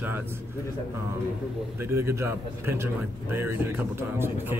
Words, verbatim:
shots. Um, they did a good job pinching, like Barry did a couple times. He came